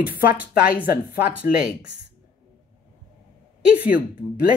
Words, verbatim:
with fat thighs and fat legs. If you bless